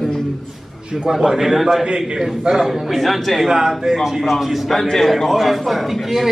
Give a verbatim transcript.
cinquanta poi nelle bacheche però non c'è un confronto, non c'è un confronto.